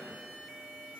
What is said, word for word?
(no speech)